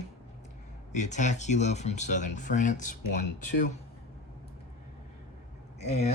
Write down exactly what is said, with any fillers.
The Attack Helo from Southern France, one two. And